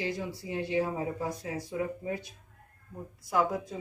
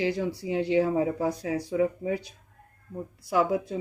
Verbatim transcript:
जो सी हैं ये हमारे पास है सुरख मिर्च साबत जो